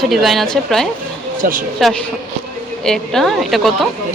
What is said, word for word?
Design আছে প্রায় চারশো চারশো। এটা এটা কত?